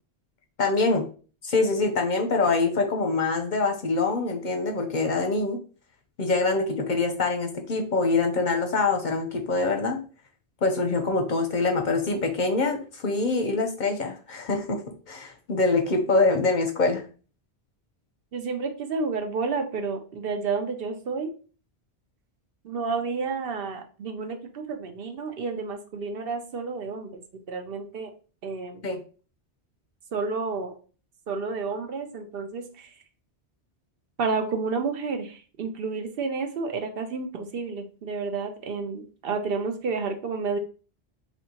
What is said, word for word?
También, sí, sí, sí, también, pero ahí fue como más de vacilón, ¿entiende? Porque era de niño y ya grande que yo quería estar en este equipo, ir a entrenar los sábados, era un equipo de verdad, pues surgió como todo este dilema. Pero sí, pequeña fui la estrella del equipo de, de mi escuela. Yo siempre quise jugar bola, pero de allá donde yo soy no había ningún equipo femenino y el de masculino era solo de hombres, literalmente eh, Sí, solo, solo de hombres. Entonces, para como una mujer incluirse en eso era casi imposible, de verdad. Em, ah, teníamos que viajar como medio